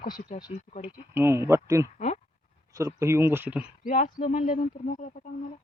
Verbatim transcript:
कशाची अशी इथे काढायची वाटते सर काही येऊन बसते हे असलं म्हणल्यानंतर मोकळा पटांग मला